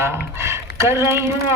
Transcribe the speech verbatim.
कर रही हूँ।